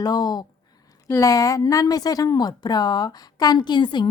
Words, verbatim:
โลกและนั่นไม่ใช่ทั้งหมดเพราะการกินสิ่ง